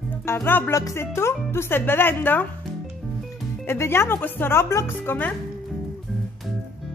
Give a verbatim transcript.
A Roblox e tu? Tu stai bevendo? E vediamo questo Roblox com'è?